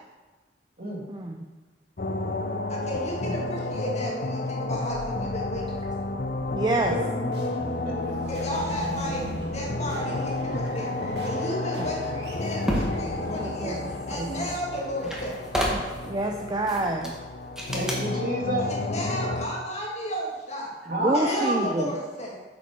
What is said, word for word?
Mm. Mm. Uh, And you can appreciate that when you think about how you women waitress. Yes. If y'all act like that far in history right there. And you've been waitressing ten, twenty years. And now the Lord said, Yes, God. Thank you, Jesus. and now I, I need a shot. Now the Lord said,